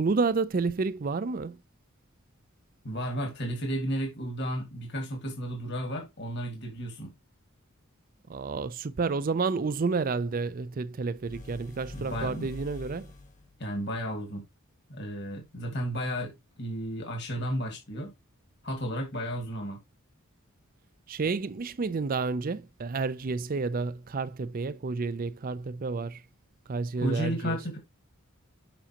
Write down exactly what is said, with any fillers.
Uludağ'da teleferik var mı? Var var. Teleferiğe binerek Uludağ'ın birkaç noktasında da durağı var. Onlara gidebiliyorsun. Aa, süper. O zaman uzun herhalde te teleferik. Yani birkaç durak bayağı, var dediğine göre. Yani bayağı uzun. Ee, zaten bayağı e, aşağıdan başlıyor. Hat olarak bayağı uzun ama. Şeye gitmiş miydin daha önce? Erciyes'e ya da Kartepe'ye. Kocaeli'de Kartepe var. Kayseri'de Kocaeli Kartepe.